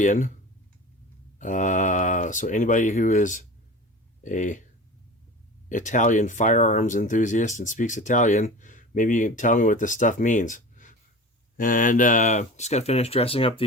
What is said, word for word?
in. Uh, so anybody who is a Italian firearms enthusiast and speaks Italian, maybe you can tell me what this stuff means. And uh, just got to finish dressing up the